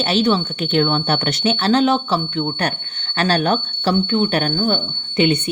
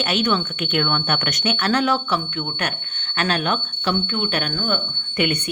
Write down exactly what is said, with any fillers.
ಐದು ಅಂಕಕ್ಕೆ ಕೇಳುವಂಥ ಪ್ರಶ್ನೆ, ಅನಲಾಗ್ ಕಂಪ್ಯೂಟರ್ ಅನಲಾಗ್ ಕಂಪ್ಯೂಟರನ್ನು ತಿಳಿಸಿ.